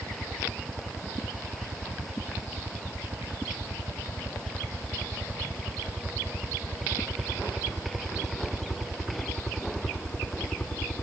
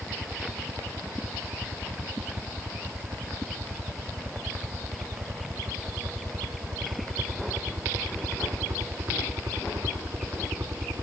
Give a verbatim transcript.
(no speech)